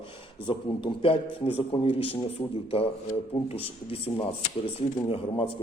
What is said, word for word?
за пунктом п'ять незаконні рішення суддів та пункту вісімнадцять переслідування громадського